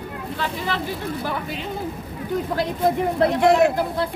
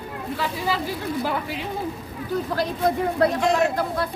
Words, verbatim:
Dikasih lagi kan di bawah piringmu. Itu pakai itu aja yang banyak banget kamu kasih.